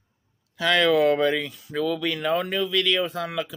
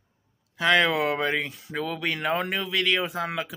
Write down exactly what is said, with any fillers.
Hi everybody, there will be no new videos on the